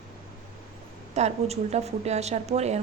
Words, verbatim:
তারপর ঝোলটা ফুটে আসার পর এর